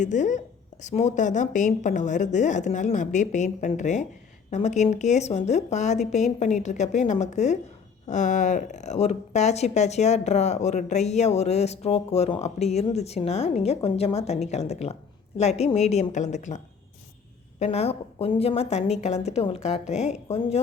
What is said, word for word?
இது ஸ்மூத்தாக தான் பெயிண்ட் பண்ண வருது, அதனால நான் அப்படியே பெயிண்ட் பண்ணுறேன். நமக்கு இன்கேஸ் வந்து பாதி பெயிண்ட் பண்ணிகிட்ருக்கப்பே நமக்கு ஒரு பேட்சி பேட்சியாக ட்ரா ஒரு ட்ரையாக ஒரு ஸ்ட்ரோக் வரும். அப்படி இருந்துச்சுன்னா நீங்கள் கொஞ்சமாக தண்ணி கலந்துக்கலாம், இல்லாட்டி மீடியம் கலந்துக்கலாம். இப்போ நான் கொஞ்சமாக தண்ணி கலந்துட்டு உங்களுக்கு காட்டுறேன். கொஞ்சம்